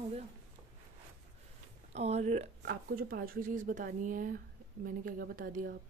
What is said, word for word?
हो गया। और आपको जो पांचवी चीज़ बतानी है, मैंने क्या क्या बता दिया आपको।